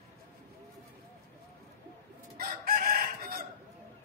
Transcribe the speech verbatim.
(no speech)